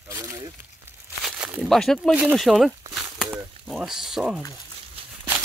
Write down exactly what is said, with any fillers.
Tá vendo aí? Tem bastante manguinha no chão, né? É. Nossa só, rapaz.